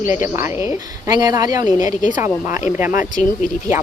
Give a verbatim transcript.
လက်တက်ပါတယ်နိုင်ငံသားတယောက်အနေနဲ့ဒီကိစ္စပေါ်မှာအင်မတန်မှဂျင်းလူပီတီဖြစ်ရ